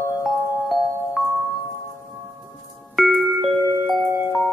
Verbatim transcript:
(no speech)